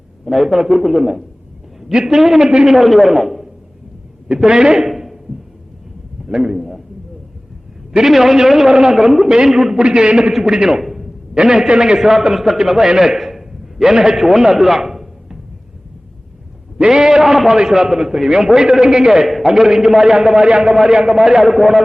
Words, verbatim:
நான் எத்தனை சுருக்கம் சொன்னேன்? இத்தனை நம்ம திரும்பி நுழைஞ்சு வரணும். இத்தனை இல்லைங்களா? திரும்பி நுழைஞ்சு நுழைஞ்சு வரணும். வந்து மெயின் ரூட் பிடிக்கணும். என்ன ஹெச் பிடிக்கணும். என்ன ஹெச் இல்லைங்க, சிராத்த முஸ்தகீம் தான் என் ஹெச். என் ஹெச் ஒன்னு அதுதான் நேரான பாதை. சிராத்த முஸ்தகீம் இவன் போயிட்டது எங்கெங்க, அங்க இருந்து இங்க மாதிரி, அங்க மாதிரி, அங்க மாதிரி, அங்க மாதிரி, அது கோணல்